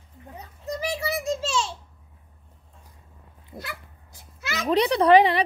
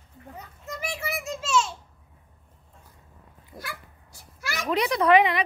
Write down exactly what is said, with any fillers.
গুড়িয়ে তো ধরে না না